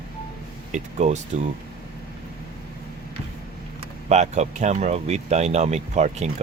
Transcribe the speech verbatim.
it goes to backup camera with dynamic parking